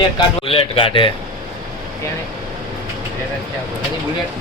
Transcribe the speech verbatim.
એક કાઢો બુલેટ કાઢે ત્યારે બુલેટ